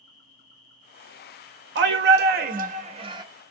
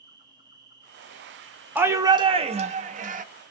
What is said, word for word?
Are you ready?